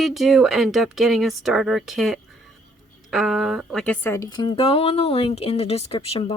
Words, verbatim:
you do end up getting a starter kit, uh, like I said, you can go on the link in the description box.